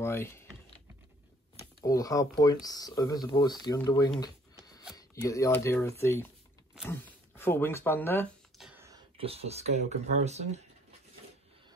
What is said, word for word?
Why all the hard points are visible. It's the underwing. You get the idea of the full wingspan there, just for scale comparison.